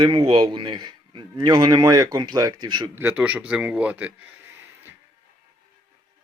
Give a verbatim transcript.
Зимував у них. В нього немає комплектів для того, щоб зимувати.